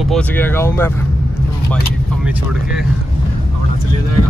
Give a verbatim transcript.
पहुंच गया गांव में, भाई मम्मी छोड़ के अपना चले जाएगा।